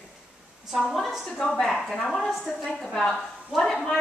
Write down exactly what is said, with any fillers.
So I want us to go back and I want us to think about what it might